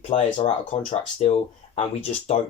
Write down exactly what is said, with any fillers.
players are out of contract still, and we just don't